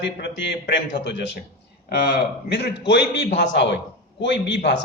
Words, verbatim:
પ્રત્યે પ્રેમ થતો જશે. મિત્રો કોઈ બી ભાષા હોય, કોઈ બી ભાષા